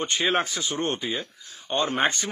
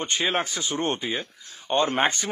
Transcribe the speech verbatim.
वो छह लाख से शुरू होती है और मैक्सिमम